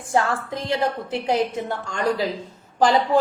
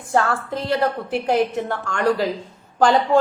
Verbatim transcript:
ശാസ്ത്രീയത കുത്തിക്കയറ്റുന്ന ആളുകൾ പലപ്പോഴും